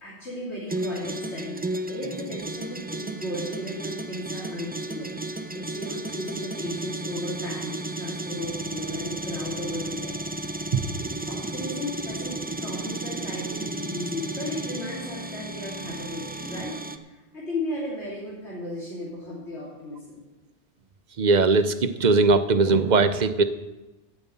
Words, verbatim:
actually very important step. If the decision to keep going even when things are unclear, it's because choosing the patience over panic, trust over fear, and ground over fear. Optimism doesn't promise that life will be easy, but it reminds us that we are capable, right? I think we had a very good conversation about the optimism. Yeah, let's keep choosing optimism quietly with